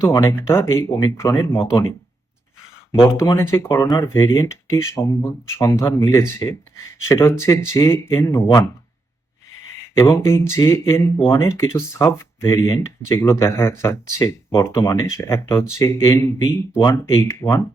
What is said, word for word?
তো অনেকটা এই ওমিক্রনের মতনই। বর্তমানে যে করোনার ভেরিয়েন্টটির সন্ধান মিলেছে সেটা হচ্ছে জে এন ওয়ান, এবং এই জে এন ওয়ানের কিছু সাব ভেরিয়েন্ট যেগুলো দেখা যাচ্ছে বর্তমানে, একটা হচ্ছে N B one eight one,